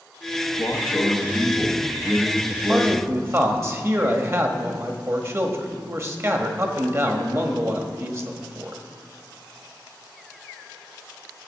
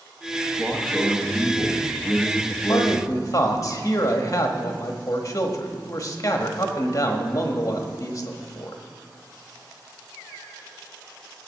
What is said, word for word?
What those people really Pardon my thoughts, here I had one of my poor children, who were scattered up and down among the wild beasts of the forest.